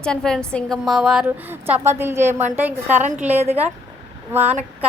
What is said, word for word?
friends ఇంకా మా వారు చపాతీలు చేయమంటే ఇంకా కరెంట్ లేదుగా వాన